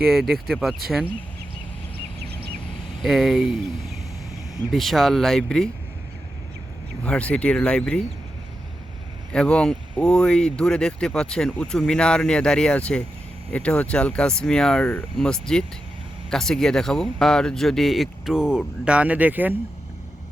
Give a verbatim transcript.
দেখতে পাচ্ছেন এই বিশাল লাইব্রেরি, ভার্সিটির লাইব্রেরি, এবং ওই দূরে দেখতে পাচ্ছেন উঁচু মিনার নিয়ে দাঁড়িয়ে আছে, এটা হচ্ছে আল কাসমিয়ার মসজিদ। কাছে গিয়ে দেখাবো। আর যদি একটু ডানে দেখেন